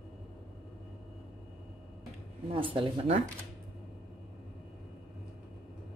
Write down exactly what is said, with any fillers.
مع السلامة.